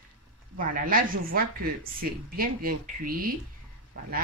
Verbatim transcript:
Voilà, là je vois que c'est bien bien cuit. Voilà,